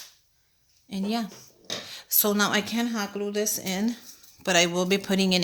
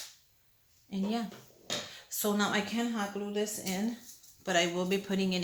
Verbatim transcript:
And yeah, so now I can hot glue this in, but I will be putting it